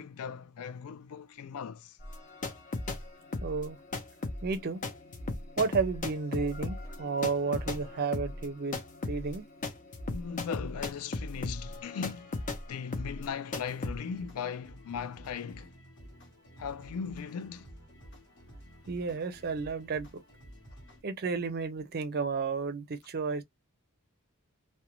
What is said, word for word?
picked up a good book in months. Oh, me too. What have you been reading, or what you haven't you been reading? Mm, Well, I just finished The Midnight Library by Matt Haig. Have you read it? Yes, I love that book. It really made me think about the choice